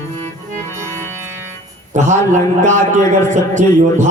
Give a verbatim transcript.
कहा लंका के अगर सच्चे योद्धा